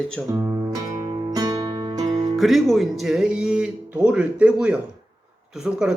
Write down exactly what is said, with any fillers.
됐죠. 그리고 이제 이 도를 떼고요. 두 손가락